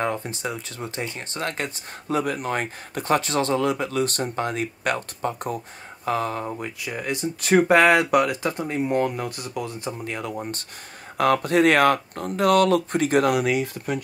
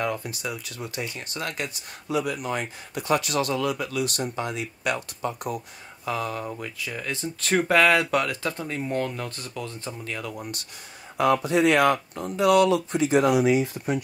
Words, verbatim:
off instead of just rotating it. So that gets a little bit annoying. The clutch is also a little bit loosened by the belt buckle, uh, which uh, isn't too bad, but it's definitely more noticeable than some of the other ones. Uh, but here they are. They all look pretty good underneath. The